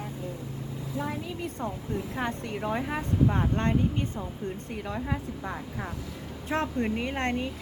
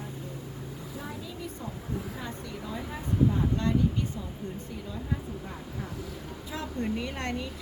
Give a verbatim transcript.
ลายนี้มีสองผืนค่ะสี่ร้อยห้าสิบบาทลายนี้มีสองผืนสี่ร้อยห้าสิบบาทค่ะชอบผืนนี้ลายนี้แค